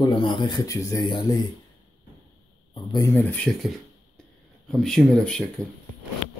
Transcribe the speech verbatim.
כל המערכת שזה יעלה ארבעים אלף שקל, חמישים אלף שקל.